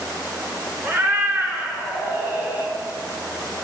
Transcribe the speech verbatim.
(no speech)